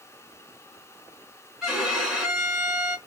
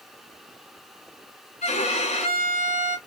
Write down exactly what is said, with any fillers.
(no speech)